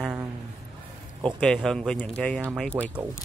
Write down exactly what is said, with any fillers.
ok hơn với những cái máy quay cũ.